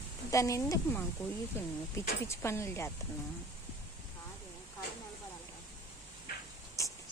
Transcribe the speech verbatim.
దాన్ని ఎందుకు మాకు ఊగిపోయినా పిచ్చి పిచ్చి పనులు చేస్తున్నా